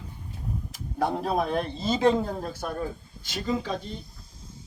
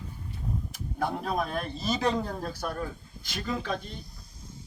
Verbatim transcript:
남정화의 이백 년 역사를 지금까지